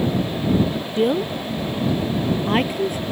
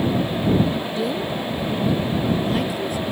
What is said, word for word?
Bill, I can